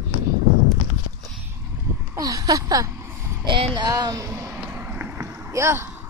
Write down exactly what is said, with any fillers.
And um yeah,